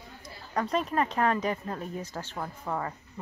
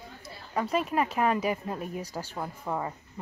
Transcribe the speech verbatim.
I'm thinking I can definitely use this one for